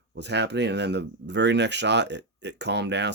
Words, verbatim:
was happening, and then the, the very next shot, it, it calmed down.